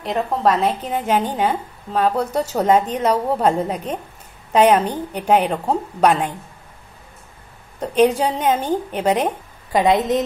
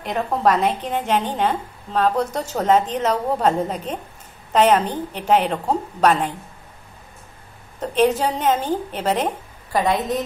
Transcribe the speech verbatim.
এরকম বানায় কিনা জানি না, মা বলতো ছোলা দিয়ে লাউও ভালো লাগে, তাই আমি এটা এরকম বানাই। তো এর জন্য আমি এবারে কড়াই